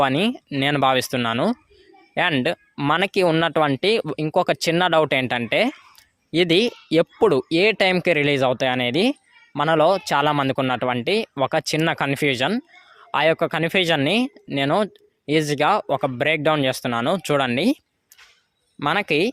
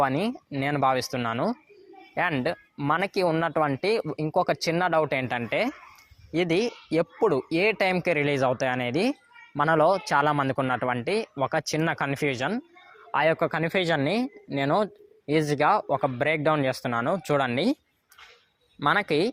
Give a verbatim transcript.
అని నేను భావిస్తున్నాను. అండ్ మనకి ఉన్నటువంటి ఇంకొక చిన్న డౌట్ ఏంటంటే ఇది ఎప్పుడు ఏ టైంకి రిలీజ్ అవుతాయి అనేది మనలో చాలామందికి ఉన్నటువంటి ఒక చిన్న కన్ఫ్యూజన్. ఆ యొక్క కన్ఫ్యూజన్ని నేను ఈజీగా ఒక బ్రేక్ డౌన్ చేస్తున్నాను చూడండి. మనకి